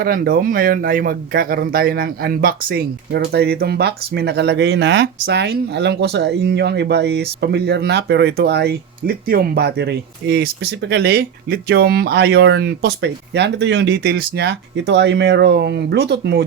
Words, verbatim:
Random, ngayon ay magkakaroon tayo ng unboxing. Meron tayo ditong box, may nakalagay na sign. Alam ko sa inyo ang iba is familiar na, pero ito ay lithium battery. E, specifically, lithium iron phosphate. Yan, ito yung details niya. Ito ay merong Bluetooth mode.